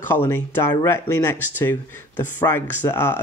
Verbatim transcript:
colony directly next to the frags that are